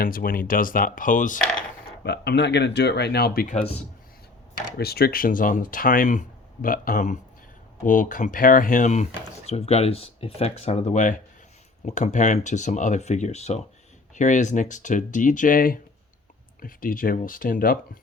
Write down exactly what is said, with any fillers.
when he does that pose, but I'm not going to do it right now because restrictions on the time. But um, we'll compare him. So we've got his effects out of the way. We'll compare him to some other figures. So here he is next to D J. If D J will stand up.